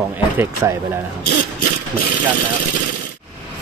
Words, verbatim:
ของ แอร์เทค ใส่ไปแล้วนะครับเหมือนกันนะครับ